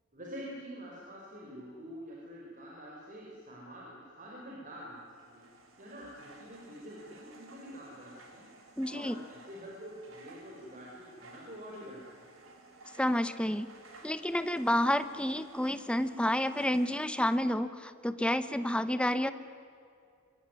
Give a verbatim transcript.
वैसे टीम आसपास के लोगों या फिर दुकानदारों से सामान उधार या फिर दान मांग सकती है। या ना हल्की जो चीजें होती हैं उनसे भी काम करवा सकती हैं। और जी, ऐसे हल तो भीड़ और जुगाड़ की भावना को और भी बढ़ाते हैं। समझ गई। लेकिन अगर बाहर की कोई संस्था या फिर एन जी ओ शामिल हो, तो क्या इससे भागीदारी